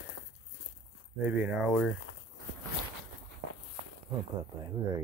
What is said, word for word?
maybe an hour. Oh, Popeye, where are you?